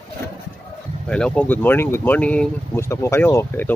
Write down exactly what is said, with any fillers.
Hello po, good morning, good morning. Kumusta po kayo? Ito